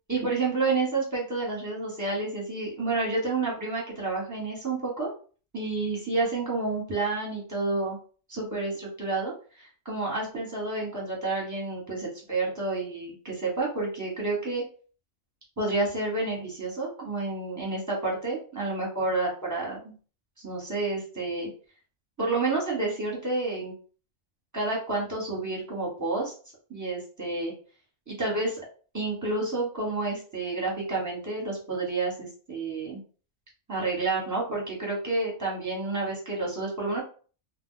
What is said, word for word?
Y, por ejemplo, en ese aspecto de las redes sociales y así, bueno, yo tengo una prima que trabaja en eso un poco, y sí hacen como un plan y todo superestructurado. ¿Cómo has pensado en contratar a alguien, pues, experto y que sepa? Porque creo que podría ser beneficioso como en en esta parte, a lo mejor, ah, para, pues, no sé, este, por lo menos el decirte en cada cuánto subir como posts y, este, y tal vez incluso cómo, este, gráficamente los podrías, este, arreglar, ¿no? Porque creo que también una vez que lo subes, por lo menos